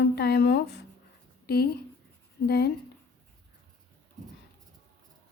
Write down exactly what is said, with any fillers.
time of t, then